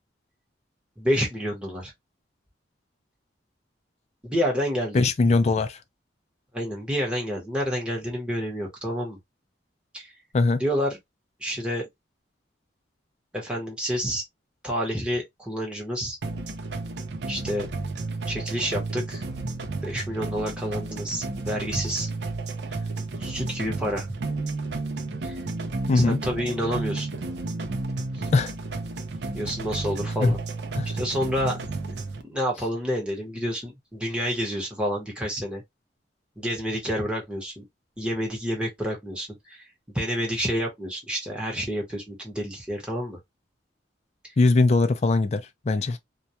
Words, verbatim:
beş milyon dolar. Bir yerden geldi. beş milyon dolar. Aynen, bir yerden geldi. Nereden geldiğinin bir önemi yok, tamam mı? Hı hı. Diyorlar işte, efendim siz talihli kullanıcımız, işte çekiliş yaptık, beş milyon dolar kazandınız, vergisiz, süt gibi para. Hı hı. Sen tabii inanamıyorsun. Diyorsun nasıl olur falan. İşte sonra ne yapalım ne edelim, gidiyorsun dünyayı geziyorsun falan birkaç sene. Gezmedik yer bırakmıyorsun. Yemedik yemek bırakmıyorsun. Denemedik şey yapmıyorsun. İşte her şeyi yapıyorsun, bütün delilikleri, tamam mı? yüz bin doları falan gider bence.